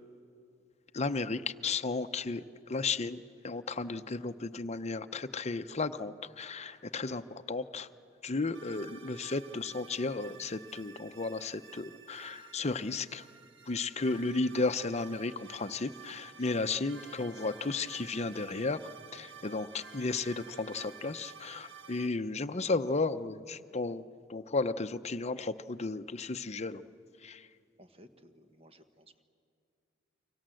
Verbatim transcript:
l'Amérique sent que la Chine est en train de se développer d'une manière très très flagrante et très importante dû euh, le fait de sentir euh, cette, euh, donc voilà, cette, euh, ce risque, puisque le leader c'est l'Amérique en principe, mais la Chine, qu'on voit tout ce qui vient derrière, et donc il essaie de prendre sa place. Et euh, j'aimerais savoir euh, ton, donc voilà, tes opinions à propos de, de ce sujet-là. En fait, euh, moi je pense